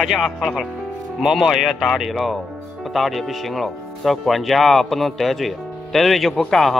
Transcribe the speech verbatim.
大家啊，好了好了，毛毛也要打理喽，不打理不行喽。这管家啊不能得罪，得罪就不干哈。